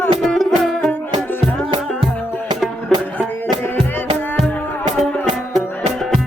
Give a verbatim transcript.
(no speech)